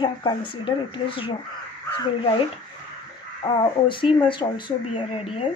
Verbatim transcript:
have considered, it is wrong. So we'll write uh, O C must also be a radius.